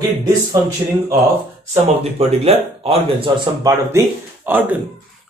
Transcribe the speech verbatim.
dysfunctioning of some of the particular organs or some part of the organ.